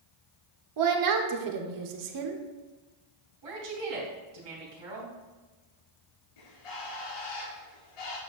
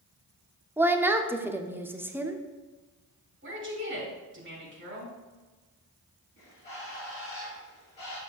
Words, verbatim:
Why not, if it amuses him? Where'd you get it? Demanded Carol.